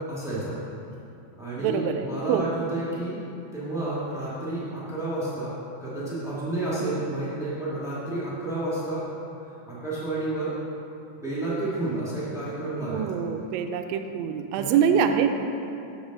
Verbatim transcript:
असायचा आणि बरोबर आहे. मला हो. आठवतंय की तेव्हा रात्री अकरा वाजता कदाचित अजूनही असेल माहीत नाही, पण रात्री अकरा वाजता आकाशवाणीवर "बेला के फूल" असा एक कार्यक्रम हो, लागायचा. बेला के फूल अजूनही आहेत?